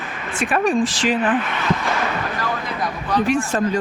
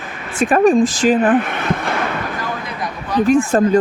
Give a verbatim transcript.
Цікавий мужчина. Він сам